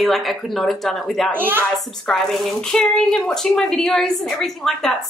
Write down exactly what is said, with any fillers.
Like I could not have done it without you guys subscribing and caring and watching my videos and everything like that.